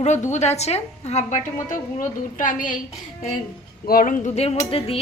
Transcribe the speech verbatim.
গুঁড়ো দুধ আছে হাফ বাটি মতো, গুঁড়ো দুধটা আমি এই গরম দুধের মধ্যে দিয়ে